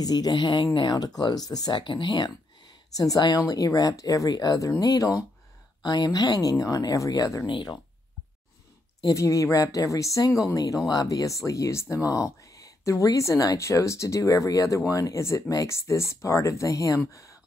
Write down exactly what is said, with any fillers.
Easy to hang now to close the second hem. Since I only wrapped every other needle, I am hanging on every other needle. If you E-wrapped every single needle, obviously use them all. The reason I chose to do every other one is it makes this part of the hem